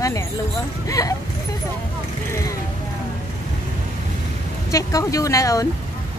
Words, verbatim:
nè luôn chết có du này ổn